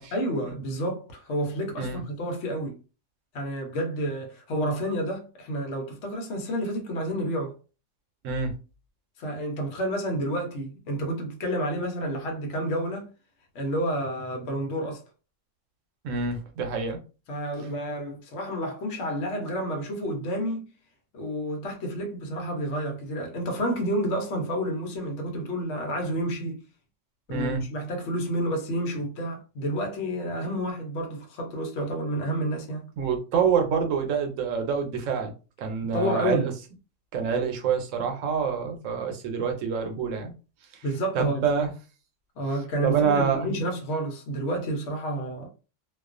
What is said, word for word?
ايوه بالظبط، هو فليك اصلا امم. هيطور فيه قوي. يعني بجد، هو رافينيا ده احنا لو تفتكر اصلا السنه اللي فاتت كنا عايزين نبيعه. امم. فانت متخيل مثلا دلوقتي انت كنت بتتكلم عليه مثلا لحد كام جوله، اللي هو بالون اصلا. امم. دي حقيقة. فما بصراحه ما بحكمش على اللاعب غير لما بشوفه قدامي. وتحت فليك بصراحه بيغير كتير. انت فرانك ديونج ده اصلا في اول الموسم انت كنت بتقول انا عايزه يمشي ومش امم. محتاج فلوس منه بس يمشي وبتاع. دلوقتي اهم واحد برضه في الخط الوسط، يعتبر من اهم الناس يعني. واتطور برضه أداء أداؤه الدفاعي، كان اتطور قوي. عرق كان عرق شوية الصراحة، بس دلوقتي بقى رجولة يعني. بالظبط. طب هو اه كان طب فعلا ما أنا بيعملش نفسه خالص، دلوقتي بصراحه